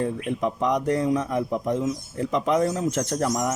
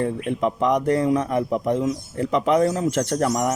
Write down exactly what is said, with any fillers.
El papá de una, al papá de un, el papá de una muchacha llamada